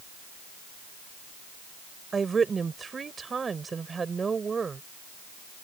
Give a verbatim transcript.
I've written him three times and have had no word.